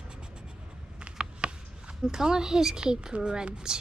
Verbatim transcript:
The color his cape red